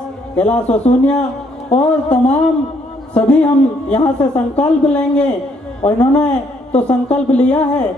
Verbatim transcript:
कैलाश वसूनिया और तमाम सभी हम यहाँ से संकल्प लेंगे और इन्होंने तो संकल्प लिया है।